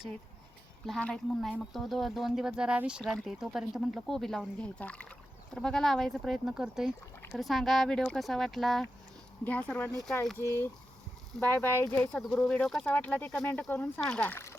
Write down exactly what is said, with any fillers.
लहान आहेत म्हणून नाही, मग तो दो दोन दिवस जरा विश्रांती आहे, तोपर्यंत म्हटलं कोबी लावून घ्यायचा. तर बघा लावायचा प्रयत्न करतोय. तर सांगा व्हिडिओ कसा वाटला, घ्या सर्वांनी काळजी. बाय बाय, जय सद्गुरू. व्हिडिओ कसा वाटला ते कमेंट करून सांगा.